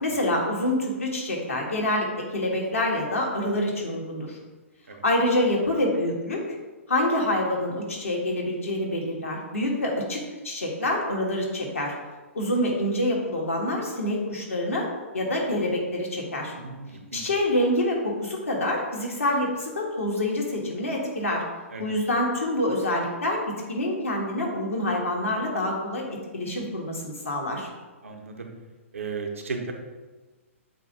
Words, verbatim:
Mesela uzun tüplü çiçekler genellikle kelebekler ya da arılar için uygundur. Evet. Ayrıca yapı ve büyüklük hangi hayvanın o çiçeğe gelebileceğini belirler. Büyük ve açık çiçekler arıları çeker. Uzun ve ince yapılı olanlar sinek kuşlarını ya da kelebekleri çeker. Hımm, ilginç. Çiçeğin rengi ve kokusu kadar fiziksel yapısı da tozlayıcı seçimini etkiler. Bu Evet. yüzden tüm bu özellikler bitkinin kendine uygun hayvanlarla daha kolay etkileşim kurmasını sağlar. Anladım. Eee, çiçekler